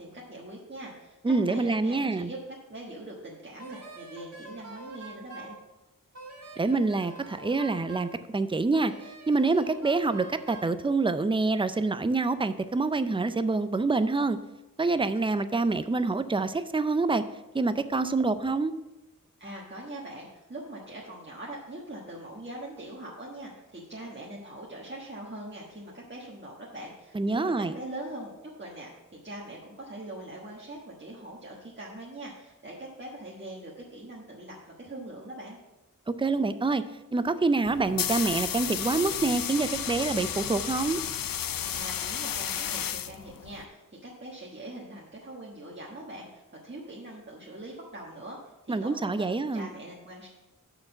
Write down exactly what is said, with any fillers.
tìm cách giải quyết nha. Cách Ừm, để này mình á làm nha, nó sẽ nha. giúp các bé giữ được tình cảm nè, và rèn kỹ năng lắng nghe nữa đó bạn. Để mình là có thể á là làm cách bạn chỉ nha. Nhưng mà nếu mà các bé học được cách là tự thương lượng nè, rồi xin lỗi nhau á bạn, thì cái mối quan hệ nó sẽ bền vững bền hơn. Có giai đoạn nào mà cha mẹ cũng nên hỗ trợ sát sao hơn á bạn, khi mà cái con xung đột không? À có nha bạn, lúc mà trẻ còn nhỏ đó, nhất là từ mẫu giáo đến tiểu học á nha, thì cha mẹ nên hỗ trợ sát sao hơn nha khi mà các bé xung đột đó bạn. Mình nhớ Nhưng mà các rồi. bé lớn hơn một chút rồi nè, thì cha mẹ cũng có thể lùi lại quan sát và chỉ hỗ trợ khi cần thôi nha, để các bé có thể rèn được cái kỹ năng tự lập và cái thương lượng đó bạn. OK luôn bạn ơi. Nhưng mà có khi nào á bạn mà cha mẹ là can thiệp quá mức nè, khiến cho các bé là bị phụ thuộc không? À, nếu mà cha mẹ thường xuyên can thiệp nha, thì các bé sẽ dễ hình thành cái thói quen dựa dẫm đó bạn, và thiếu kỹ năng tự xử lý bất đồng nữa. Thì Mình cũng tốt sợ nhất á, vậy á. thì cha mẹ nên quan